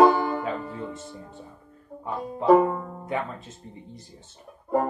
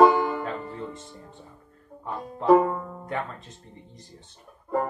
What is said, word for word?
that really stands out. Uh, but that might just be the easiest.